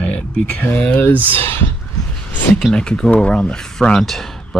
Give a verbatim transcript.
Because I was thinking I could go around the front, but